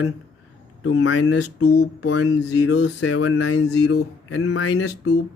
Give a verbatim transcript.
to minus two point zero seven nine zero and minus two